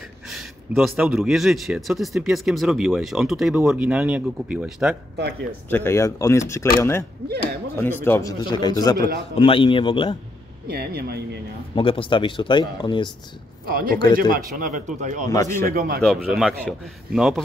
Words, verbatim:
Dostał drugie życie. Co ty z tym pieskiem zrobiłeś? On tutaj był oryginalnie, jak go kupiłeś, tak? Tak jest. Czekaj, jak on jest przyklejony? Nie, może On jest dobrze, to czekaj. To zapro... On ma imię w ogóle? Nie, nie ma imienia. Mogę postawić tutaj? Tak. On jest... O, niech pokryty... będzie Maksio, nawet tutaj. O, nazwijmy go Maksio. Dobrze, Maksio. No,